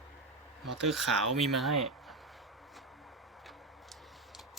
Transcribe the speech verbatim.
มอเตอร์ขาวมีมาให้